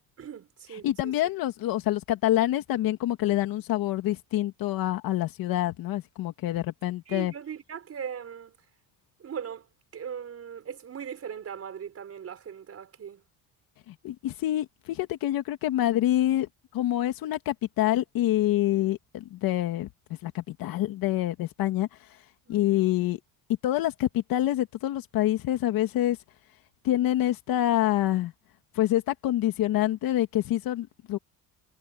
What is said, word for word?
Sí, Y sí, sí. también los, lo- o sea, los catalanes también como que le dan un sabor distinto a, a la ciudad, ¿no? Así como que de Sí, repente, yo diría que, mm, bueno, que, mm, es muy diferente a Madrid también la gente aquí. y, y sí, fíjate que yo creo que Madrid, como es una capital y de, pues la capital de, de España, y, y todas las capitales de todos los países a veces tienen esta, pues esta condicionante de que sí son